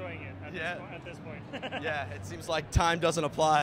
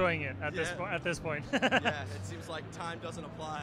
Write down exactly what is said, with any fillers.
Doing it at yeah. this point. At this point. Yeah, it seems like time doesn't apply.